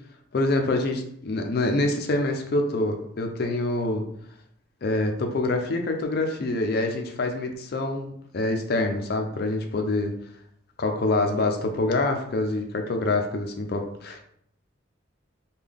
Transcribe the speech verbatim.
Por exemplo, a gente, n- nesse semestre que eu tô, eu tenho é, topografia e cartografia, e aí a gente faz medição é, externa, sabe? Para a gente poder calcular as bases topográficas e cartográficas, assim,